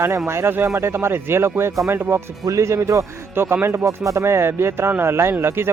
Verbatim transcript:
અને માયરા જોયા માટે તમારે જે લખવું એ કમેન્ટ બોક્સ ખુલ્લી છે મિત્રો, તો કમેન્ટ બોક્સમાં તમે બે ત્રણ લાઈન લખી શકો.